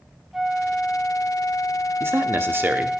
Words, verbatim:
Is that necessary?